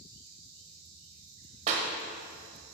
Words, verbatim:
(no speech)